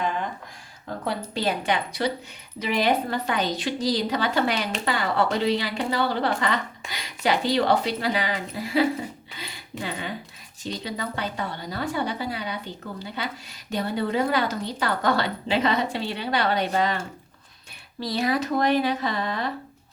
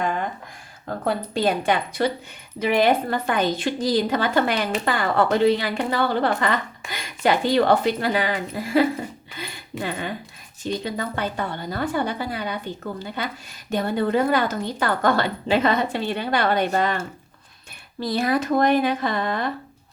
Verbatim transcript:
บางคนเปลี่ยนจากชุดเดรสมาใส่ชุดยีนธรรมะทแมงหรือเปล่าออกไปดูงานข้างนอกหรือเปล่าคะจากที่อยู่ออฟฟิศมานานนะชีวิตมันต้องไปต่อแล้วเนาะชาวลัคนาราศีกุมนะคะเดี๋ยวมาดูเรื่องราวตรงนี้ต่อก่อนนะคะจะมีเรื่องราวอะไรบ้างมีห้าถ้วยนะคะ